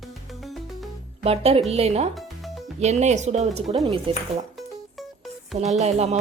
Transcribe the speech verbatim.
Butter இல்லைன்னா எண்ணெயை சுட வச்சு கூட நீங்கள் சேர்த்துக்கலாம். இது நல்லா எல்லா